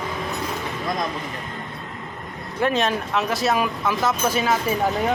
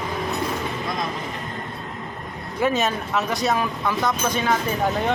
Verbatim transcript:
Ganyan, ang kasi ang, ang top kasi natin, ano yun?